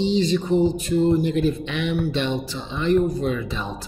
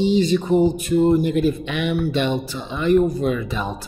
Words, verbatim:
is equal to negative m delta I over delta